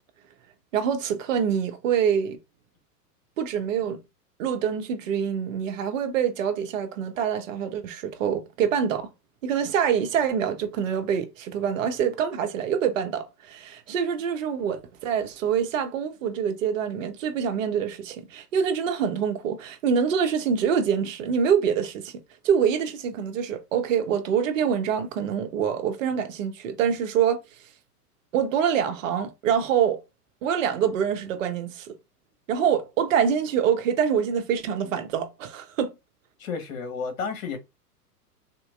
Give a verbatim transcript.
然后此刻你会不止没有路灯去指引，你还会被脚底下可能大大小小的石头给绊倒。你可能下一下一秒就可能要被石头绊倒，而且刚爬起来又被绊倒。所以说，这就是我在所谓下功夫这个阶段里面最不想面对的事情，因为它真的很痛苦。你能做的事情只有坚持，你没有别的事情。就唯一的事情可能就是，OK，我读这篇文章，可能我我非常感兴趣，但是说，我读了两行，然后我有两个不认识的关键词，然后我我感兴趣，OK，但是我现在非常的烦躁。确实，我当时也